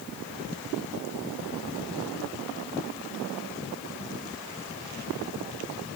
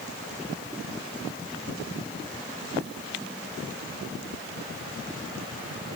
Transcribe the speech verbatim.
(no speech)